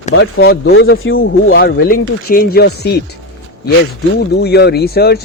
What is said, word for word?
But for those of you who are willing to change your seat, yes, do do your research.